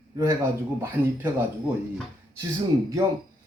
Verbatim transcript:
해가지고 많이 입혀가지고 이 지승 겸